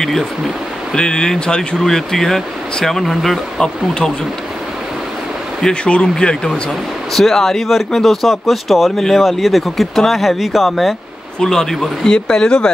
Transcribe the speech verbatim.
PDF में range सारी शुरू हो जाती है seven hundred up two thousand. ये शोरूम की आइटम है सारी। सो so, आरी वर्क में दोस्तों आपको स्टॉल मिलने वाली है। देखो कितना हैवी काम है, फुल आरी वर्क। ये पहले तो